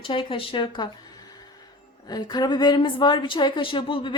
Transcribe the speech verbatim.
çay kaşığı ka, e, karabiberimiz var, bir çay kaşığı pul biber.